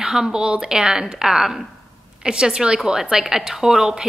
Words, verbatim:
humbled, and um, it's just really cool. It's like a total